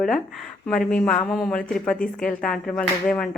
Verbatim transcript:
కూడా. మరి మీ మామ మమ్మల్ని తిరుపతి తీసుకెళ్తా అంటే మళ్ళీ నువ్వేమంటావు?